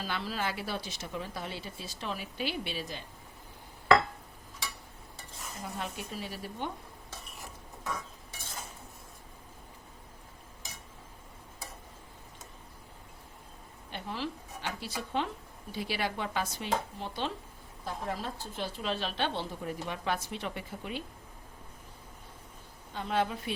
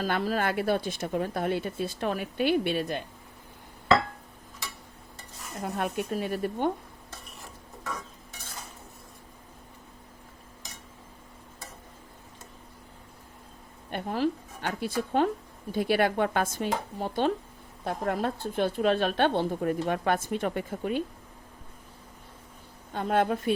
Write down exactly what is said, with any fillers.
নামানোর আগে দেওয়ার চেষ্টা করবেন, তাহলে এটা টেস্টটা অনেকটাই বেড়ে যায়। এখন হালকা একটু নেড়ে দেব। এখন আর কিছুক্ষণ ঢেকে রাখবো আর পাঁচ মিনিট মতন, তারপর আমরা চুলার জালটা বন্ধ করে দিব আর পাঁচ মিনিট অপেক্ষা করি। আমরা আবার